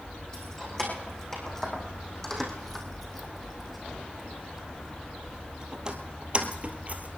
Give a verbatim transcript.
(no speech)